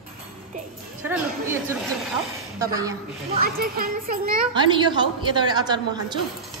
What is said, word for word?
छोरा लु यो चुरुप चुरुप खाऊ तपाईँ यहाँ म अचार खान सक्दिनँ हैन यो खाऊ यताबाट अचार म खान्छु